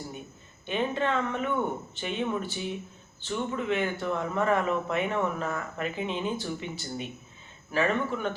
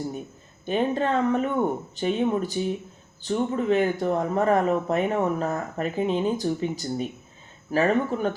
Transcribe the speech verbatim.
ఏంట్రా అమ్మలు చెయ్యి ముడిచి చూపుడు వేలుతో అల్మరాలో పైన ఉన్న పరికిణిని చూపించింది. నడుముకున్న